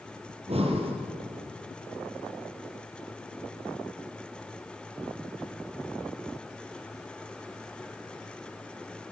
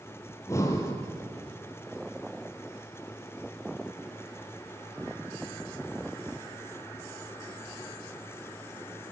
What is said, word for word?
(no speech)